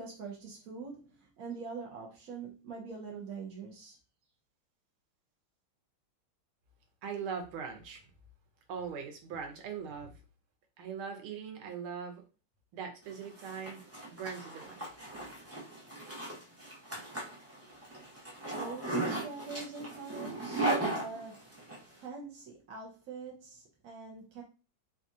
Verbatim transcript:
Because first is food, and the other option might be a little dangerous. I love brunch. Always brunch. I love, I love eating. I love that specific time. Brunch is the one. Fancy outfits and